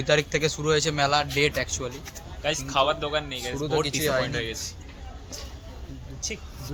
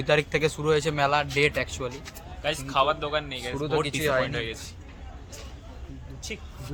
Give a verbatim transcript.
দুই তারিখ থেকে শুরু হয়েছে মেলা ডেট অ্যাকচুয়ালি গাইস, খাবার দোকান নেই গাইস, বহুত ডিসঅ্যাপয়েন্ট হয়ে গেছি।